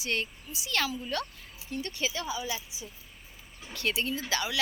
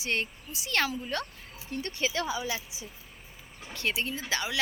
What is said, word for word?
যে কুশি আমগুলো কিন্তু খেতে ভালো লাগছে, খেতে কিন্তু দারুণ